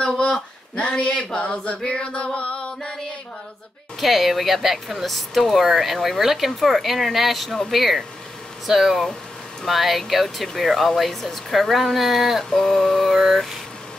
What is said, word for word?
the wall, ninety-eight bottles of beer on the wall, ninety-eight bottles of beer. Okay, we got back from the store and we were looking for international beer. So my go-to beer always is Corona or